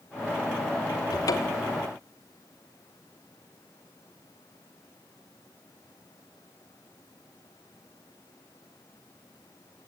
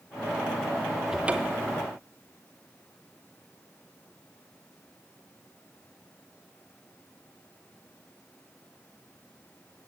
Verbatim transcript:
(no speech)